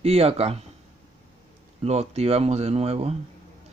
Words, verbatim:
Y acá lo activamos de nuevo.